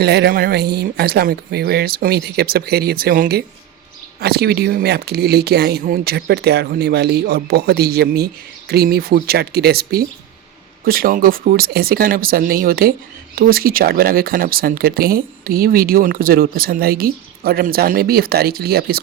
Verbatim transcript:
बिस्मिल्लाहिर्रहमानिर्रहीम। अस्सलाम वालेकुम व्यूअर्स, उम्मीद है कि आप सब खैरियत से होंगे। आज की वीडियो में मैं आपके लिए लेके आई हूँ झटपट तैयार होने वाली और बहुत ही यम्मी क्रीमी फ्रूट चाट की रेसिपी। कुछ लोगों को फ्रूट्स ऐसे खाना पसंद नहीं होते तो उसकी चाट बनाकर खाना पसंद करते हैं, तो ये वीडियो उनको ज़रूर पसंद आएगी। और रमज़ान में भी इफ्तारी के लिए आप इस